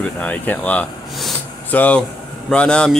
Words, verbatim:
it now, you can't lie. So right now I'm